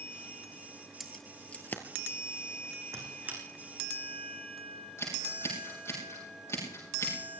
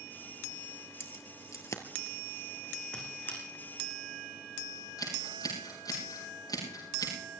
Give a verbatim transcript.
(no speech)